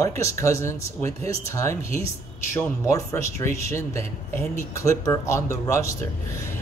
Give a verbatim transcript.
Marcus Cousins, with his time, he's shown more frustration than any Clipper on the roster.